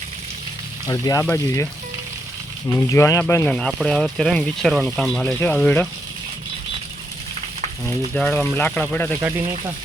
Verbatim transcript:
અડધી આ બાજુ છે, મૂંઝો અહીંયા બાંધે ને આપણે અત્યારે ને વિચારવાનું કામ હાલે છે. અવેડા ઝાડવામાં લાકડા પડ્યા તો કાઢી નાખ્યા.